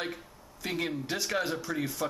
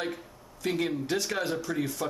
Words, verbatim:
like thinking this guy's a pretty fucking